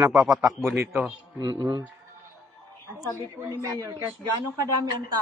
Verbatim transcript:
nagpapatakbo nito. Mm-mm. Ang sabi po ni Mayor, kasi gano'ng kadami ang tao.